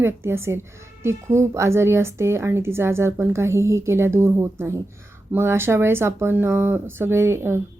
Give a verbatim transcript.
व्यक्ती असेल ती खूप आजारी असते आणि तिचा आजार पण काहीही केल्या दूर होत नाही. मग अशा वेळेस आपण सगळे